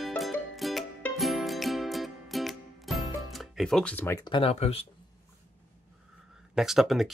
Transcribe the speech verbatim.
Hey folks, it's Mike at the Pen Outpost. Next up in the